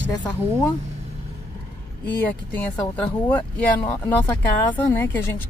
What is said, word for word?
dessa rua. E aqui tem essa outra rua. E a no, nossa casa, né, que a gente